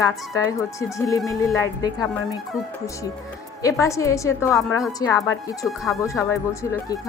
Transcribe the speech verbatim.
গাছটায় হচ্ছে ঝিলিমিলি লাইট দেখে আমার মেয়ে খুব খুশি। এপাশে এসে তো আমরা হচ্ছে আবার কিছু খাবো, সবাই বলছিল কি